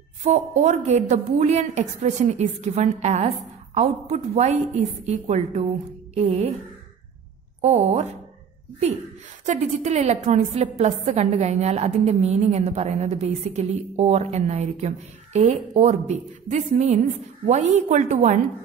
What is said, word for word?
For OR gate, the Boolean expression is given as output Y is equal to A or B. So digital electronics le plus kandu kayinal adinte meaning ennu parayunnathu basically or ennaayirikkum A or B. This means Y equal to one